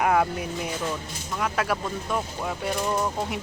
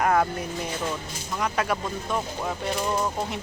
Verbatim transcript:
amin meron. Mga taga-bundok, uh, pero kung hindi